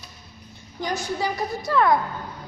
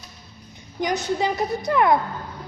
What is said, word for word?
Nie, siódemka to ta.